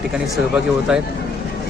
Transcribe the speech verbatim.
ठिकाणी सहभागी होत आहेत.